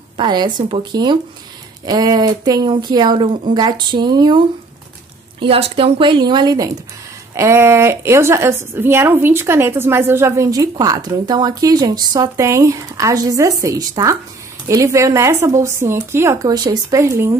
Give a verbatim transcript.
parece um pouquinho. É, tem um que é um gatinho e eu acho que tem um coelhinho ali dentro. É, eu já, eu, vieram vinte canetas, mas eu já vendi quatro. Então, aqui, gente, só tem as dezesseis, tá? Ele veio nessa bolsinha aqui, ó, que eu achei super linda.